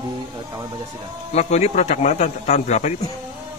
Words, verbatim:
Di uh, Taman Pancasila. Logo ini produk mana tahun, tahun berapa ini?